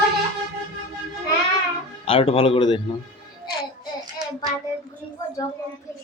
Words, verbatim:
আর একটু ভালো করে দেখ না।